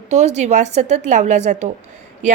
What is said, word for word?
तोच दिवा सतत लावला जातो.